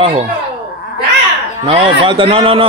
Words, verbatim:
Abajo. No, falta, no, no, no.